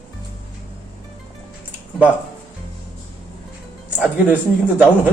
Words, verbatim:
বাহ, আজকে রেসিপি কিন্তু দারুণ হয়েছে।